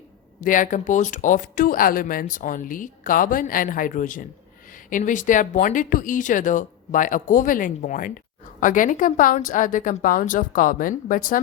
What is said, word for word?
They are composed of two elements only, carbon and hydrogen, in which they are bonded to each other by a covalent bond. Organic compounds are the compounds of carbon, but some